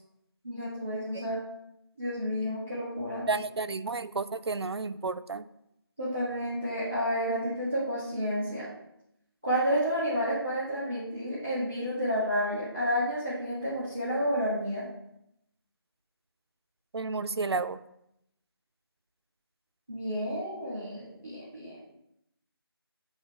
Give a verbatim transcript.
Mira tú eso, o Eh, sea, Dios mío, qué locura. Planetarismo en cosas que no nos importan. Totalmente. A ver, a ti te tocó ciencia. ¿Cuál de estos animales puede transmitir el virus de la rabia? ¿Araña, serpiente, murciélago o la hormiga? El murciélago. Bien, bien, bien.